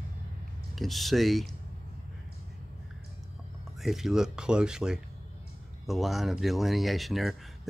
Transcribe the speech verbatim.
You can see, if you look closely, the line of delineation there.